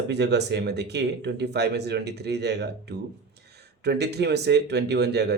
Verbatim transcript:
सभी जगह सेम है। देखिए ट्वेंटी फाइव में से ट्वेंटी थ्री जाएगा टू, ट्वेंटी थ्री में से ट्वेंटी वन जाएगा